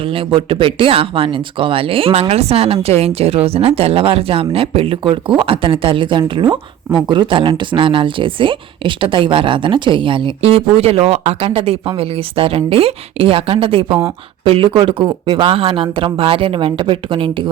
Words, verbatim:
బొట్టు పెట్టి ఆహ్వానించుకోవాలి. మంగళ స్నానం చేయించే రోజున తెల్లవారుజామునే పెళ్లి కొడుకు అతని తల్లిదండ్రులు ముగ్గురు తలంటు స్నానాలు చేసి ఇష్ట దైవారాధన చేయాలి. ఈ పూజలో అఖండ దీపం వెలిగిస్తారండి. ఈ అఖండ దీపం పెళ్లి కొడుకు వివాహానంతరం భార్యను వెంట పెట్టుకుని ఇంటికి